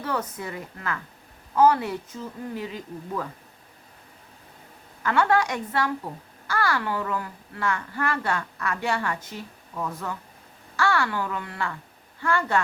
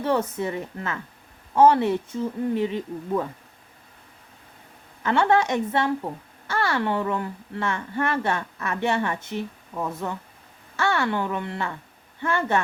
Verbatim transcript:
gosiri na ọ na-echu mmiri ugbu a. Another example, anụrụ m na ha ga-abịaghachi ọzọ. Anụrụ m na ha ga